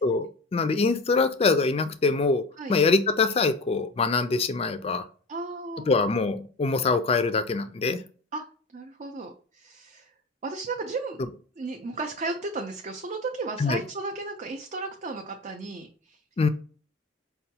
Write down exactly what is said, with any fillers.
そう。なんでインストラクターがいなくても、ま、はい。やり方さえこう学んでしまえば、ああとはあ。もう重さを変えるだけなんで。あ、なるほど。私なんかジムうに昔通ってたんですけど、その時ははい。最初だけなんかインストラクターの方にうん。